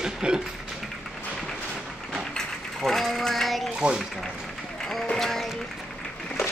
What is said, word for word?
恋恋ですかね。